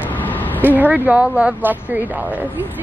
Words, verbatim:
We heard y'all love Luxury Dallas. We do.